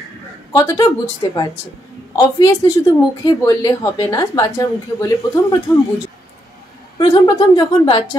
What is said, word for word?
কতটা বুঝতে পারছে। অবভিয়াসলি শুধু মুখে বললে হবে না, বাচ্চার মুখে বলে প্রথম প্রথম বুঝ প্রথম প্রথম যখন বাচ্চা